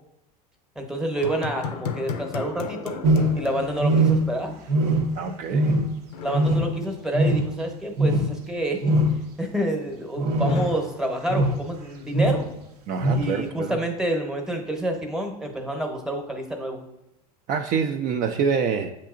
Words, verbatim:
Entonces lo iban a como que descansar un ratito y la banda no lo quiso esperar. Ah, ok. La banda no lo quiso esperar y dijo, ¿sabes qué? Pues es que ocupamos trabajar, ocupamos dinero. Ajá, y claro, justamente claro. En el momento en el que él se lastimó, empezaron a buscar vocalista nuevo. Ah, sí, así de...